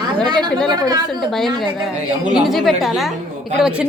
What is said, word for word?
పిల్లలు పొడుస్తుంటే భయం కదా. నిన్ను చూపెట్టాలా ఇక్కడ వచ్చిన